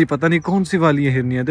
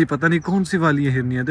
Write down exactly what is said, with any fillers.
पता नहीं कौन सी वाली है हिरनियाँ।